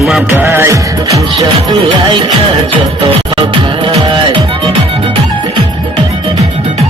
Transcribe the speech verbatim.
ভাই হিসাব রাইখা যত খায়